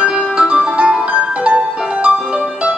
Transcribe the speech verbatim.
(no speech)